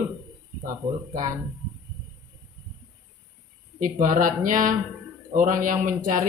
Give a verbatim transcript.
kabulkan. Ibaratnya orang yang mencari